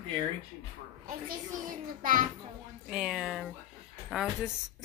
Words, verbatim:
Gary. And this is in the bathroom. And I'll just